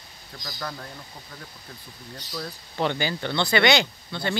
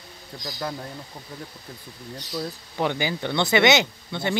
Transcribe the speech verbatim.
Que es verdad, nadie nos comprende porque el sufrimiento es por dentro, no se ve, no se mira.